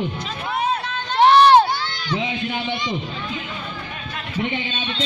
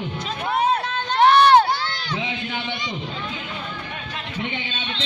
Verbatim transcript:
Jersey number two. Berikan ke number two.